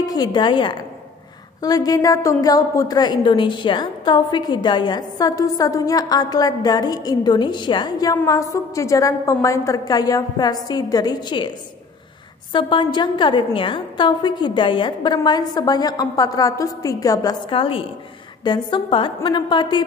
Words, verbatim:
Hidayat. Legenda tunggal putra Indonesia, Taufik Hidayat, satu-satunya atlet dari Indonesia yang masuk jajaran pemain terkaya versi The Richest. Sepanjang karirnya, Taufik Hidayat bermain sebanyak empat ratus tiga belas kali dan sempat menempati